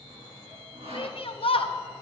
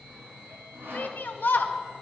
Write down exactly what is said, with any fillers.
Dini ya Allah.